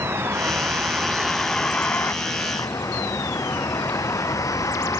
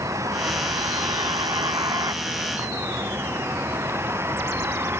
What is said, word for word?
(no speech)